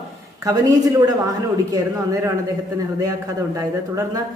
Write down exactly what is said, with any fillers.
ഖവനീജിലൂടെ വാഹനം ഓടിക്കുകയായിരുന്നു. അന്നേരമാണ് അദ്ദേഹത്തിന് ഹൃദയാഘാതം ഉണ്ടായത്. തുടർന്ന്